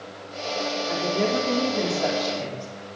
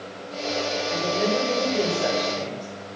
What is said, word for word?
I deliberately researched things.